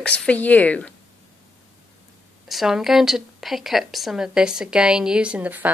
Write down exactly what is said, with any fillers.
for you. So I'm going to pick up some of this again using the fan.